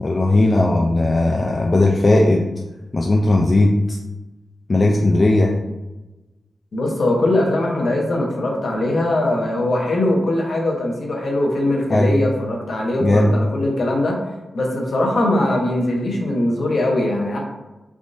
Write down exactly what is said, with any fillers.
الرهينة ولا بدل فائت، مسجون ترانزيت، ملاك اسكندرية. بص، هو كل افلام احمد عز انا اتفرجت عليها، هو حلو وكل حاجه وتمثيله حلو، فيلم الخليه حلو. اتفرجت عليه واتفرجت على جامد. كل الكلام ده. بس بصراحه ما بينزليش من زوري قوي يعني.